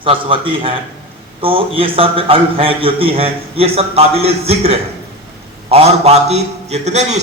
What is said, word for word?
सरस्वती हैं, तो ये सब अंक हैं, ज्योति हैं, ये सब काबिले जिक्र है। और बाकी जितने भी